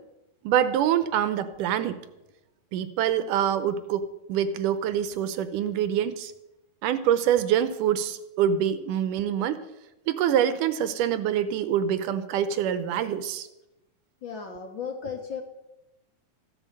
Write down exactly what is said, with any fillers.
but don't harm the planet. People uh, would cook with locally sourced ingredients, and processed junk foods would be minimal because health and sustainability would become cultural values. Yeah, work culture